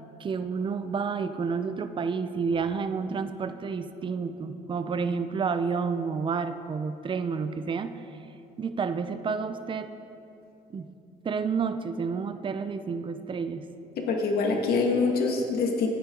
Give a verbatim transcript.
que uno va y conoce otro país y viaja en un transporte distinto, como por ejemplo avión o barco o tren o lo que sea, y tal vez se paga usted tres noches en un hotel de cinco estrellas. Sí, porque igual aquí hay muchos destinos